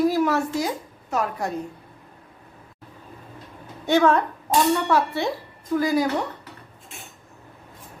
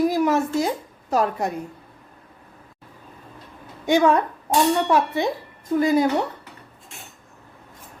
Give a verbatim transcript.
চিংড়ি মাছ দিয়ে তরকারি। এবার অন্য পাত্রে তুলে নেব।